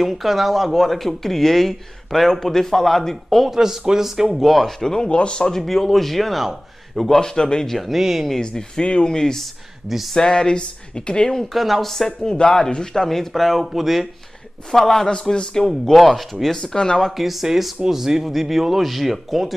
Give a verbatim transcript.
um canal agora que eu criei para eu poder falar de outras coisas que eu gosto. Eu não gosto só de biologia, não. Eu gosto também de animes, de filmes, de séries. E criei um canal secundário justamente para eu poder falar das coisas que eu gosto. E esse canal aqui ser exclusivo de biologia. Continue